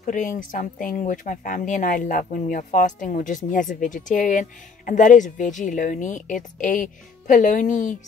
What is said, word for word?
putting something which my family and I love when we are fasting, or just me as a vegetarian, and that is veggie loni. It's a polony